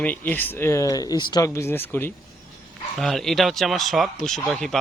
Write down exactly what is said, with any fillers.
আমি stock business করি আর এটা হচ্ছে আমার শখ পশু পাখি